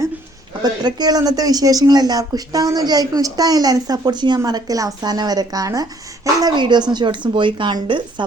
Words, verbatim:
അപ്പോൾ ഇത്രയൊക്കെയുള്ള ഇന്നത്തെ വിശേഷങ്ങൾ എല്ലാവർക്കും ഇഷ്ടമാണെന്ന് വിചാരിക്കും. ഇഷ്ടമായി എല്ലാവരും സപ്പോർട്ട് ചെയ്യാൻ മറക്കല്ല. അവസാനം വരെ കാണുക. എല്ലാ വീഡിയോസും ഷോർട്സും പോയി കണ്ട്